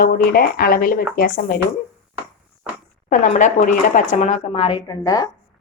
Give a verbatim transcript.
പൊടിയുടെ അളവിൽ വ്യത്യാസം വരും. ഇപ്പം നമ്മുടെ പൊടിയുടെ പച്ചമണമൊക്കെ മാറിയിട്ടുണ്ട്.